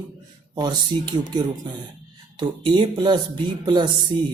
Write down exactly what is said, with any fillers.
और सी क्यूब के रूप में है। तो ए प्लस बी प्लस सी